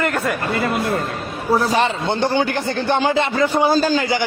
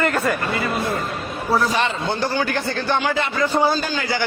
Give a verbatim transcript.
গেছে ওটা স্যার বন্ধ কমিটির কাছে, কিন্তু আমার এটা আপনার সমাধান দেন নাই জায়গা